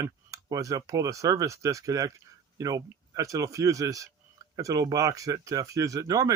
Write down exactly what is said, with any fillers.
was uh, pull the service disconnect. You know, that's little fuses. That's a little box that uh, fuses. Normally